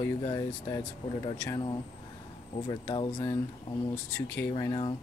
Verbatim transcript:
You guys that supported our channel, over a thousand, almost two K right now.